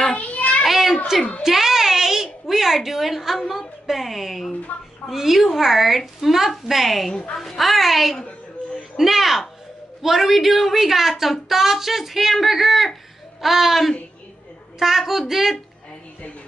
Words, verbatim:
And today we are doing a mukbang. You heard mukbang. Alright. Now, what are we doing? We got some Thalsh's hamburger, um, taco dip,